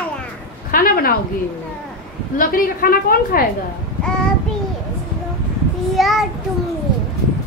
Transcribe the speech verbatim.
खाना बनाओगी? लकड़ी का खाना कौन खाएगा?